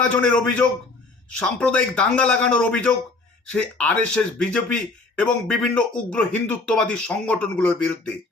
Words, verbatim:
নির্বাচনের অভিযোগ, সাম্প্রদায়িক দাঙ্গা লাগানোর অভিযোগ সেই আরএসএস, বিজেপি এবং বিভিন্ন উগ্র হিন্দুত্ববাদী সংগঠনগুলোর বিরুদ্ধে।